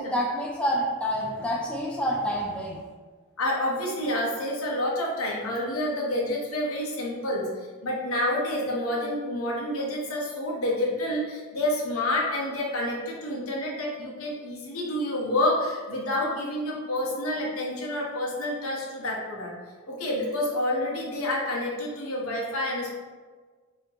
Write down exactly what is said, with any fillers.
That makes our time, that saves our time, right? And obviously, uh, saves a lot of time. Earlier, the gadgets were very simple, but nowadays the modern modern gadgets are so digital. They are smart and they are connected to internet that you can easily do your work without giving your personal attention or personal touch to that product. Okay, because already they are connected to your Wi-Fi and